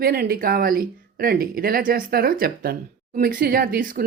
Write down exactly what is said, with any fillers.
వినండి కావాలి రండి. ఇది ఎలా చేస్తారో చెప్తాను. మిక్సీ జార్ తీసుకుని